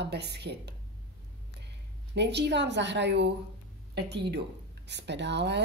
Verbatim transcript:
a bez chyb. Nejdřív vám zahraju etídu s pedálem.